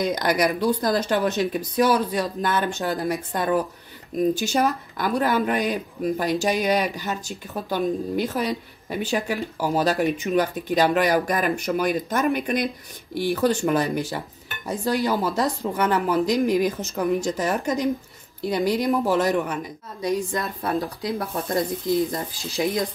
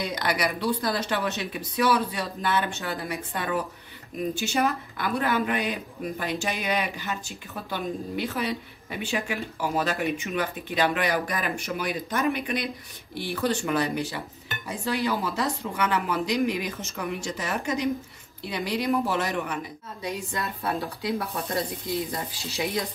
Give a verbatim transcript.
اگر دوست نداشته باشین که بسیار زیاد نرم شود مکسر رو چی شود، امو رو همراه پنجه هرچی که خودتان میخواین به این شکل آماده کنید، چون وقتی که همراه او گرم شما رو تر میکنین ای خودش ملایم میشه. عزیزای آماده است، روغن هم ماندیم، میوه خشکم اینجا تیار کردیم، اینه میریم و بالای روغن در این ظرف انداختیم به خاطر از اینکه ظرف شیشه ای است